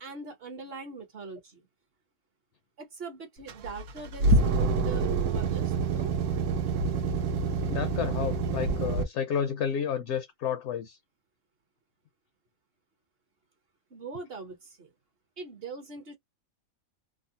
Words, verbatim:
and the underlying mythology. It's a bit darker than some of the others, though. Darker how? Like uh, psychologically or just plot wise? Both, I would say. It delves into